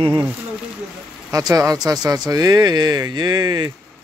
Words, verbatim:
अच्छा अच्छा अच्छा अच्छा ये ये ये